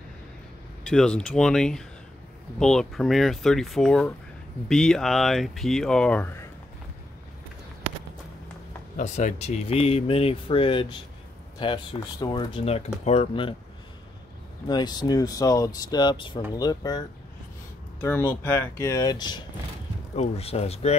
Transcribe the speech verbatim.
twenty twenty Bullet Premier thirty-four B I P R. Outside T V, mini fridge, pass-through storage in that compartment. Nice new solid steps from Lippert. Thermal package, oversized grab.